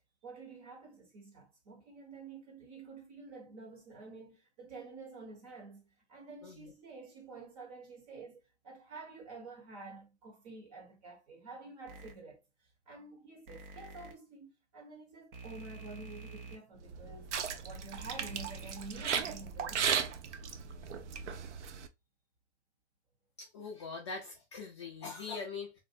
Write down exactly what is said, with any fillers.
What really happens is he starts smoking, and then he could he could feel that nervous, I mean the tenderness on his hands. And then she Mhm. says, she points out and she says that, have you ever had coffee at the cafe, have you had cigarettes? And he says yes, obviously. And then he says, oh my god, you need to be careful, because what you're having is again new thing into the system. Oh god, that's crazy. I mean,